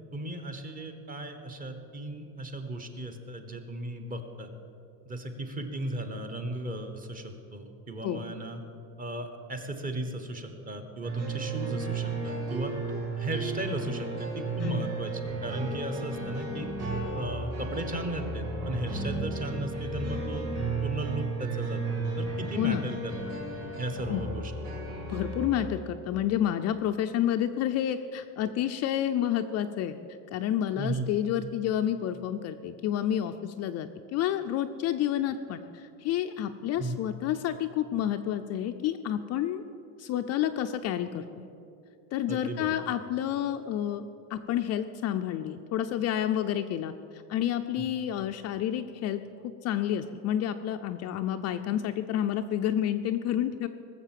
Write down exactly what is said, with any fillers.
तुम्ही असे काय अशा तीन अशा गोष्टी असतात ज्या तुम्ही बघतात? जसं की फिटिंग झाला, रंग असू शकतो किंवा मग हो. आहे ना अ, एक्सेसरीज असू शकतात किंवा तुमचे शूज असू शकतात किंवा हेअरस्टाईल असू शकते. ती खूप महत्त्वाची आहे. कारण की असं असतं ना, की अ, कपडे छान घातलेत, पण हेअरस्टाईल जर छान नसली, तर मग तो पूर्ण लूक त्याचा जातो. तर किती हो ना. मॅटर करतं ह्या सर्व गोष्टी? भरपूर मॅटर करतं. म्हणजे माझ्या प्रोफेशनमध्ये तर हे एक अतिशय महत्वाचं आहे. कारण हं, मला हं. स्टेजवरती जेव्हा मी परफॉर्म करते किंवा मी ऑफिसला जाते किंवा रोजच्या जीवनात पण, हे आपल्या हं. स्वतःसाठी खूप महत्वाचं आहे, की आपण स्वतःला कसं कॅरी करतो. तर जर अगदी का बरोबर. आपलं अ, आपण हेल्थ सांभाळली, थोडासा व्यायाम वगैरे केला आणि हं. आपली अ, शारीरिक हेल्थ खूप चांगली असली, म्हणजे आपलं आमच्या आम्हा बायकांसाठी तर आम्हाला फिगर मेंटेन करून ठेव